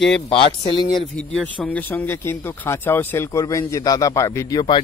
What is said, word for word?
bird selling এর ভিডিওর সঙ্গে সঙ্গে কিন্তু খাঁচাও সেল করবেন, যে দাদা ভিডিও